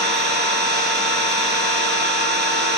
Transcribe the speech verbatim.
(no speech)